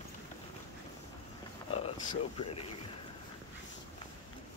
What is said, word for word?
Oh, it's so pretty.